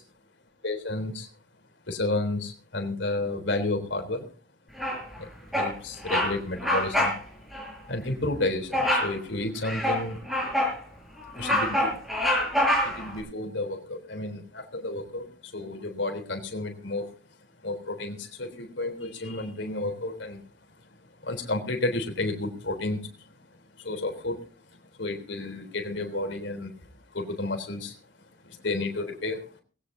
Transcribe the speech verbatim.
patience, perseverance, and the value of hard work. It helps regulate metabolism and improve digestion. So if you eat something, you should be, eat it before the workout. I mean, after the workout, so your body consume it more, more proteins. So if you're going to a gym and doing a workout, and once completed, you should take a good protein source of food, so it will get into your body and go to the muscles which they need to repair.